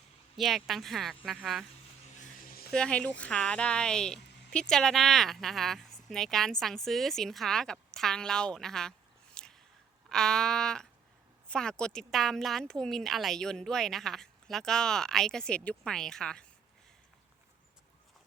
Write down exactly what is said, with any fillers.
แยกต่างหากนะคะเพื่อให้ลูกค้าได้พิจารณานะคะในการสั่งซื้อสินค้ากับทางเรานะคะฝากกดติดตามร้านภูมินทร์อะไหล่ยนต์ด้วยนะคะแล้วก็ไอซ์เกษตรยุคใหม่ค่ะ